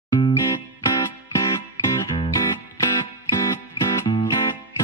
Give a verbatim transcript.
(no speech)